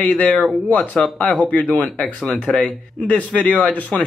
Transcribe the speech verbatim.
Hey there, what's up? I hope you're doing excellent today. In this video, I just want to